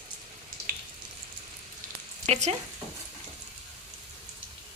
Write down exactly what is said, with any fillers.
ঠিক আছে।